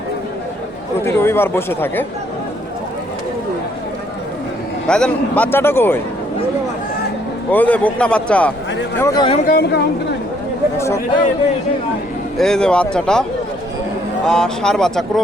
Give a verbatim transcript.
প্রতি রবিবার বসে থাকে। ভাইজান বাচ্চাটা কই? ও যে বকনা বাচ্চা, এই যে বাচ্চাটা ষাঁড় বাচ্চা।